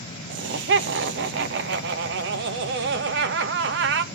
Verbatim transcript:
(no speech)